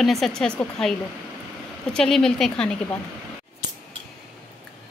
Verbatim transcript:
करने से अच्छा इसको खा ही लो। तो चलिए मिलते हैं खाने के बाद।